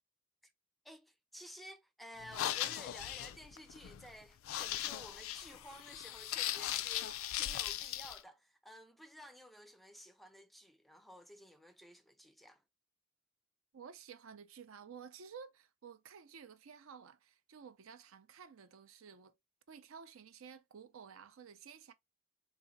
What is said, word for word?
哎，其实，呃，我觉得聊一聊电视剧，在怎么说我们剧荒的时候，确实还是挺有必要的。嗯，不知道你有没有什么喜欢的剧，然后最近有没有追什么剧这样？我喜欢的剧吧，我其实我看剧有个偏好啊，就我比较常看的都是我会挑选一些古偶呀或者仙侠